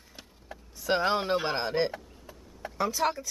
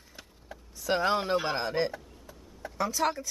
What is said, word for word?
So I don't know about all that. I'm talking to